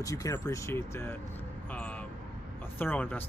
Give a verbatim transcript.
But you can appreciate that um, a thorough investigation